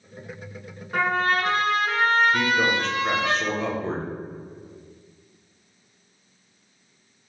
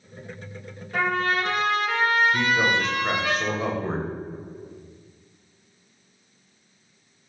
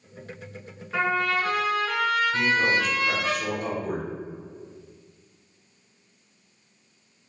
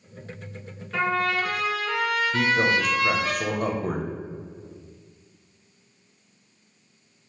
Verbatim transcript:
He felt as cracks soar upward.